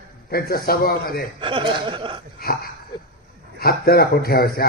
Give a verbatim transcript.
त्यांच्या स्वभावामध्ये हात त्याला कोण ठेवायचे.